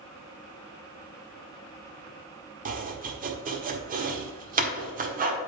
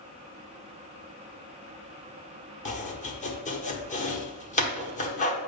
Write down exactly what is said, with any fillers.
(no speech)